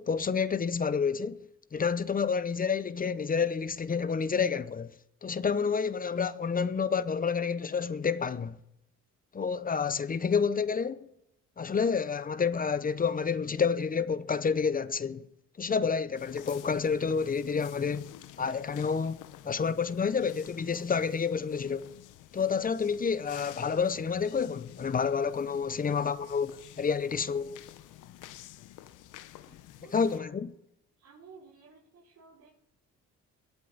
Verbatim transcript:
Pop সঙ্গে একটা জিনিস ভালো রয়েছে, যেটা হচ্ছে তোমার ওরা নিজেরাই লিখে, নিজেরাই লিরিক্স লিখে এবং নিজেরাই গান করে। তো সেটা মনে হয় মানে আমরা অন্যান্য বা নর্মাল গানে কিন্তু সেটা শুনতে পাই না। তো আহ, সেদিক থেকে বলতে গেলে আসলে আহ, আমাদের আহ, যেহেতু আমাদের রুচিটাও ধীরে ধীরে পপ কালচার দিকে যাচ্ছে, তো সেটা বলা যেতে পারে যে পপ কালচার হয়তো ধীরে ধীরে আমাদের আহ, এখানেও আহ, সবার পছন্দ হয়ে যাবে, যেহেতু বিদেশে তো আগে থেকে পছন্দ ছিল। তো তাছাড়া তুমি কি আহ, ভালো ভালো সিনেমা দেখো এখন, মানে ভালো ভালো কোনো সিনেমা বা কোনো রিয়ালিটি শো দেখা হয় তোমার এখন? আমি রিয়েলিটি শো